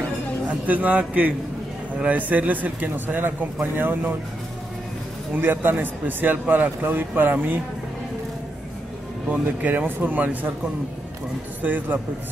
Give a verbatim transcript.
Antes nada que agradecerles el que nos hayan acompañado en hoy, un día tan especial para Claudia y para mí, donde queremos formalizar con, con ustedes la petición